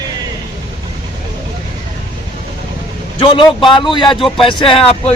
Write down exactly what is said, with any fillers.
जो लोग बालू या जो पैसे हैं आपको